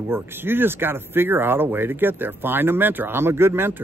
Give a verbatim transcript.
works. You just got to figure out a way to get there. Find a mentor. I'm a good mentor.